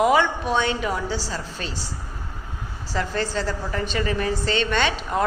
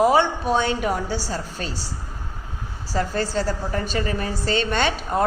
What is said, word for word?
all point on the surface. Surface where the potential remains same at all